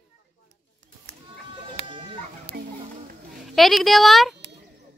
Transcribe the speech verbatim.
Eric देवर